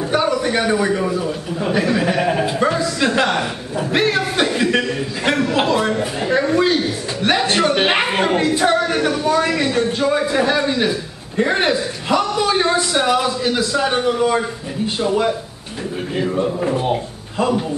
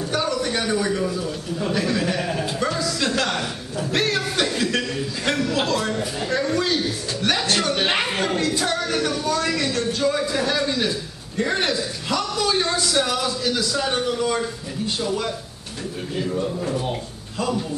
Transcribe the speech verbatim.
I don't think I know what goes on. Amen. Verse nine. Be afflicted and mourn and weep. Let your laughter be turned into mourning and your joy to heaviness. Here it is. Humble yourselves in the sight of the Lord, and he shall what? Humble